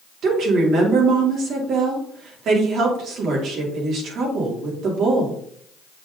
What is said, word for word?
"Don't you remember, Mama," said Belle, "that he helped his lordship in his trouble with the bull?"